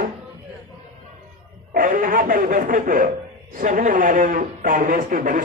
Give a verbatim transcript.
और यहाँ पर उपस्थित सभी हमारे कांग्रेस के बड़े